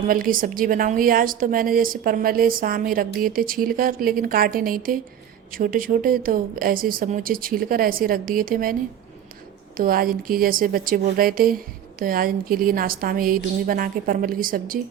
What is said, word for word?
परवल की सब्जी बनाऊंगी आज। तो मैंने जैसे परवल शाम ही रख दिए थे छील कर, लेकिन काटे नहीं थे छोटे छोटे, तो ऐसे समूचे छील कर ऐसे रख दिए थे मैंने। तो आज इनकी जैसे बच्चे बोल रहे थे तो आज इनके लिए नाश्ता में यही दूंगी बना के परवल की सब्जी।